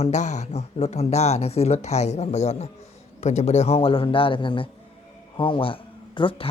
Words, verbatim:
Honda เนาะรถ Honda นะคือรถไทยตอนประยอดนะเพิ่นจะบ่ได้ฮ้องว่ารถ Honda ได้เพิ่นนะฮ้องว่ารถไท